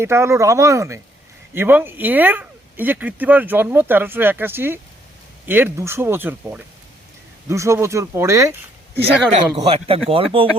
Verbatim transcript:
এটা হলো রামায়ণে, এবং এর এই যে কৃত্তিবাস জন্ম তেরোশো একাশি, এর দুশো বছর পরে দুশো বছর পরে ঈশাখার গল্প, একটা গল্প